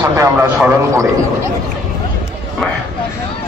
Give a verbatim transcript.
সাথে আমরা স্মরণ করি।